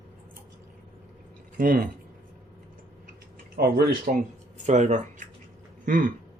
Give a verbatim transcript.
Mmm. Oh, really strong flavour. Mmm.